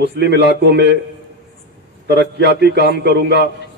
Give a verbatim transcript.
मुस्लिम इलाकों में तरक्याती काम करूंगा।